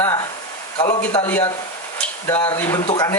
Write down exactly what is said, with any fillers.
Nah, kalau kita lihat dari bentukannya